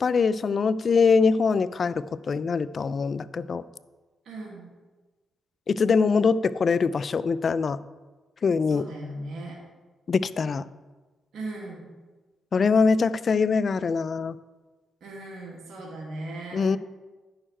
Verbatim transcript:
ぱりそのうち日本に帰ることになると思うんだけど、うん。いつでも戻ってこれる場所みたいな風にそうだよね。できたら、うん。それはめちゃくちゃ夢があるな。うん、そうだね。うん。